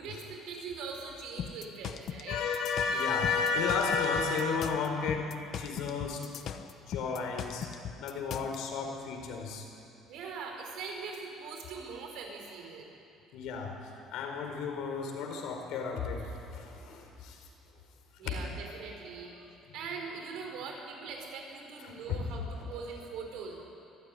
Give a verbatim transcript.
Your expectations also change with friends, right? Yeah. In the last months, everyone wanted scissors, jawlines. Now they want soft features. Yeah, it's like we're supposed to move every season. Yeah, and what viewers, not a software update. Yeah, definitely. And you know what? People expect you to know how to pose in photos.